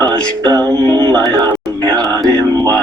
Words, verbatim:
Aşkım dayanmayan yarim var.